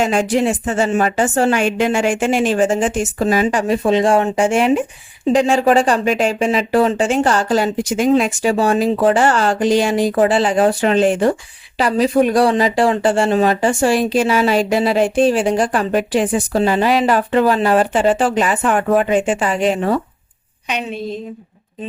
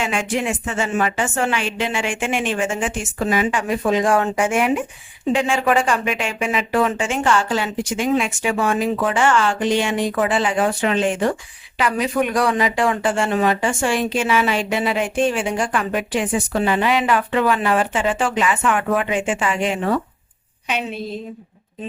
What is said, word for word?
ఎనర్జీని ఇస్తుంది అనమాట. సో నైట్ డిన్నర్ అయితే నేను ఈ విధంగా తీసుకున్నాను. టమ్మీ ఫుల్గా ఉంటుంది అండ్ డిన్నర్ కూడా కంప్లీట్ అయిపోయినట్టు ఉంటుంది. ఇంకా ఆకలి అనిపించింది. నెక్స్ట్ డే మార్నింగ్ కూడా ఆకలి అని కూడా లగవసరం లేదు, టమ్మీ ఫుల్గా ఉన్నట్టే ఉంటుంది అనమాట. సో ఇంక నా నైట్ డిన్నర్ అయితే ఈ విధంగా కంప్లీట్ చేసేసుకున్నాను. అండ్ ఆఫ్టర్ వన్ అవర్ తర్వాత ఒక గ్లాస్ హాట్ వాటర్ అయితే తాగాను. అండ్